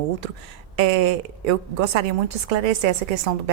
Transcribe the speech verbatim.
outro. É, eu gostaria muito de esclarecer essa questão do